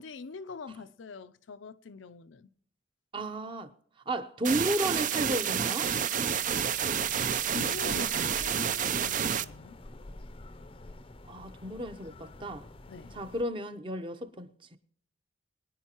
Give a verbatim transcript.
네, 있는 것만 봤어요. 저 같은 경우는. 아. 아 동물원에 살고 있나요? 동물원은 못 봤어요. 아 동물원에서 못 봤다. 네. 자 그러면 열여섯 번째.